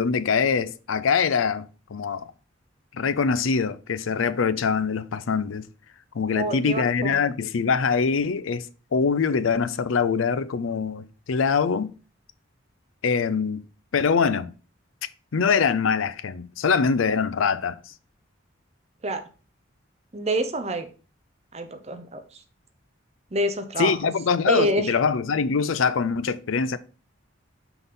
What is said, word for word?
¿Dónde caes? Acá era como reconocido que se reaprovechaban de los pasantes. Como que la Oh, qué típica bajón. era que si vas ahí es obvio que te van a hacer laburar como esclavo. Eh, pero bueno, no eran mala gente, solamente eran ratas. Claro, de esos hay, hay por todos lados, de esos Sí, hay por trabajos. todos lados y te los Eh, vas a cruzar incluso ya con mucha experiencia.